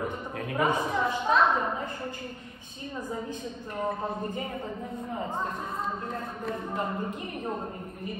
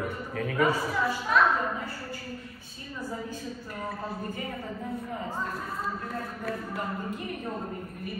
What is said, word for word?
Я не говорю, что... Штанги, она еще очень сильно зависит, каждый день от дня меняется. То есть, например, когда ты там бикини йога или